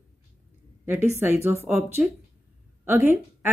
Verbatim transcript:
that is size of object. Again